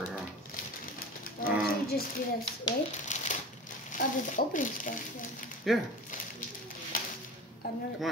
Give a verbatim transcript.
Why don't um, you just do this? Wait. I'll do the opening stuff then. Yeah. I'm not